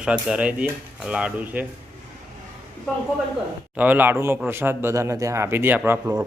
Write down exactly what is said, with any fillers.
પ્રસાદ ધરાવી દઈએ. લાડુ છે. તો હવે લાડુનો પ્રસાદ બધાને ત્યાં આપી દઈએ આપણા ફ્લોર